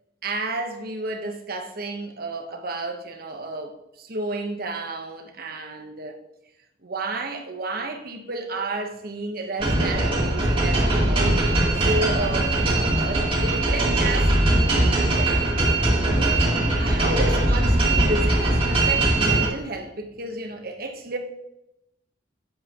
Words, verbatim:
As we were discussing uh, about you know uh, slowing down and uh, why why people are seeing rest as laziness. So uh, uh, let me ask you, how does constant busyness affect mental health? Because you know it- it's lip